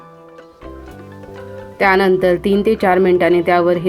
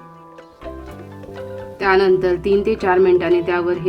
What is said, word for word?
त्यानंतर तीन ते चार मिनिटांनी त्यावर